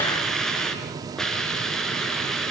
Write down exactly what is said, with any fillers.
(no speech)